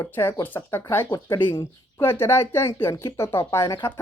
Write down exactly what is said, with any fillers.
กดแชร์กด ซับสไครบ์ กดกระดิ่งเพื่อจะได้แจ้งเตือนคลิปต่อๆไปนะครับ